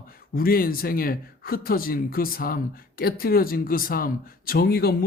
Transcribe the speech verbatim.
우리의 인생에 흩어진 그 삶, 깨트려진 그 삶, 정의가